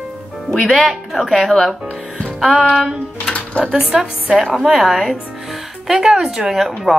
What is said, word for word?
We back. Okay, hello. Um, let this stuff sit on my eyes. I think I was doing it wrong.